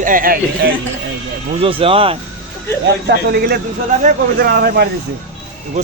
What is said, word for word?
বুঝছে হ্যাঁ একটা চলে গেলে দুশো টাকা কবিতা ভাই মারি দিচ্ছে